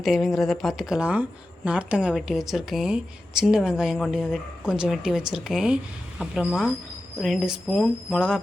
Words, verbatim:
தேவைங்கிறத பார்த்துக்கலாம். நார்த்தங்காய் வெட்டி வச்சுருக்கேன், சின்ன வெங்காயம் கொண்டு கொஞ்சம் வெட்டி வச்சுருக்கேன், அப்புறமா ரெண்டு ஸ்பூன் மிளகா